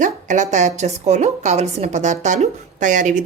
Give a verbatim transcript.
ఎలా తయారు చేసుకోవాలో కావలసిన పదార్థాలు, తయారీ